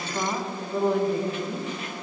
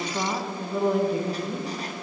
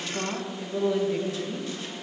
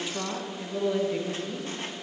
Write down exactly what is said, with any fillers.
Top, a little bigger piece.